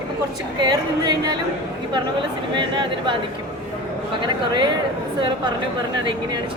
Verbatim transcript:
ഇപ്പം കുറച്ച് കയറി നിന്ന് കഴിഞ്ഞാലും ഈ പറഞ്ഞ പോലെ സിനിമേനെ അതിന് ബാധിക്കും. അപ്പം അങ്ങനെ കുറേ സാറ് പറഞ്ഞു പറഞ്ഞ് അതെങ്ങനെയാണ്